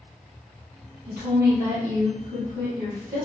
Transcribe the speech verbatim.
He told me that you could put your fist